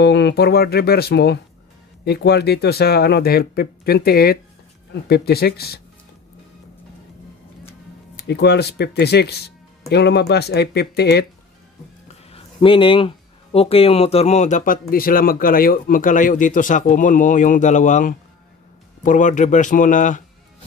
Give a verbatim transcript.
Yung forward reverse mo equal dito sa ano dahil twenty-eight, fifty-six equals fifty-six. Yung lumabas ay fifty-eight, meaning okay yung motor mo. Dapat di sila magkalayo magkalayo dito sa common mo, yung dalawang forward reverse mo na